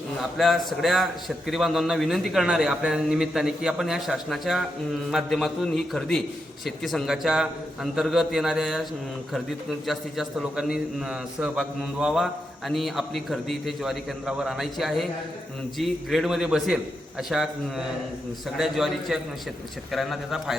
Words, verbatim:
आपल्या सगळ्या शेतकरी बांधवांना विनंती करणार आहे आपल्या निमित्ताने की आपण या शासनाच्या माध्यमातून ही खरेदी शेतकी संघाच्या अंतर्गत येणाऱ्या या खरेदीत जास्तीत जास्त लोकांनी सहभाग नोंदवावा आणि आपली खरेदी इथे ज्वारी केंद्रावर आणायची आहे जी ग्रेडमध्ये बसेल अशा सगळ्या ज्वारीच्या शेत शेतकऱ्यांना त्याचा फायदा